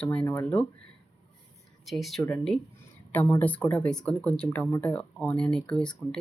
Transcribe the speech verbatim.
ఇష్టమైన వాళ్ళు చేసి చూడండి. టమాటోస్ కూడా వేసుకొని కొంచెం టమాటో ఆనియన్ ఎక్కువ వేసుకుంటే